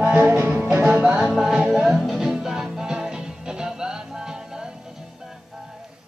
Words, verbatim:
Bye-bye, my love.